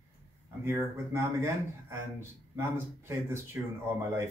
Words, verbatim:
I'm here with Mam again, and Mam has played this tune all my life.